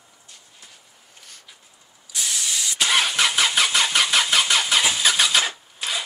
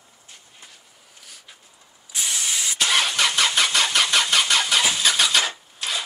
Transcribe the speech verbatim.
(no speech)